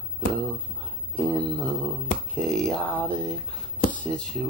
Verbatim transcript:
love in a chaotic situation.